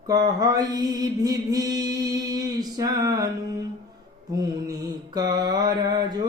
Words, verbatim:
कहई विभीषण पुनि कारजो